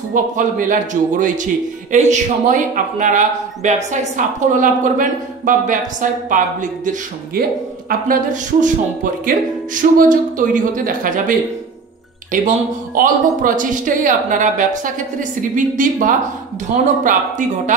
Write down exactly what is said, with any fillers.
শুভ ফল মেলার যোগ রয়েছে। এই সময় আপনারা ব্যবসায় সাফল্য লাভ করবেন বা ব্যবসায় পাবলিকদের সঙ্গে আপনাদের সুসম্পর্কের শুভযোগ তৈরি হতে দেখা যাবে এবং অল্প প্রচেষ্টায় আপনারা ব্যবসা ক্ষেত্রে শ্রীবৃদ্ধি বা ধন প্রাপ্তি ঘটা